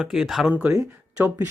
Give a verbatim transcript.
কে ধারণ করে চব্বিশ